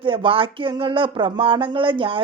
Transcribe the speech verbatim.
വാക്യങ്ങൾ, പ്രമാണങ്ങൾ, ന്യായ